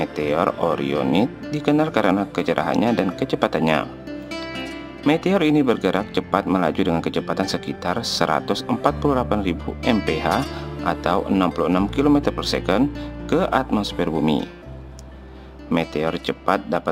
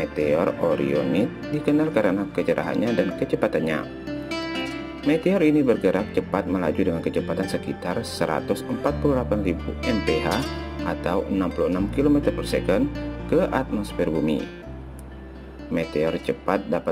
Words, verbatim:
Meteor Orionid dikenal karena kecerahannya dan kecepatannya. Meteor ini bergerak cepat melaju dengan kecepatan sekitar seratus empat puluh delapan ribu mile per jam atau enam puluh enam kilometer per second ke atmosfer bumi. Meteor cepat dapat